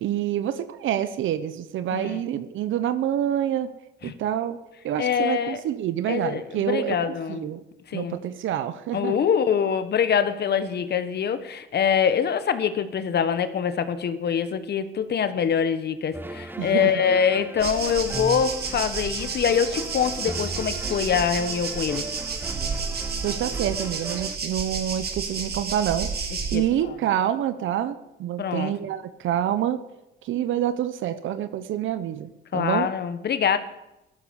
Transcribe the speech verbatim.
E você conhece eles, você vai Uhum. indo na manha e tal. Eu acho que você vai É, conseguir, de verdade, é, porque eu, eu obrigado. confio no Sim. potencial. Uh, obrigada pelas dicas, viu? É, eu já sabia que eu precisava, né, conversar contigo com isso, que tu tem as melhores dicas. É, então eu vou fazer isso e aí eu te conto depois como é que foi a reunião com ele. Pois tá certo, amiga. Não, não esqueci de me contar, não. Esqueço E não. calma, tá? Pronto. Mantenha calma, que vai dar tudo certo. Qualquer coisa você me avisa, tá bom? Claro. Obrigada.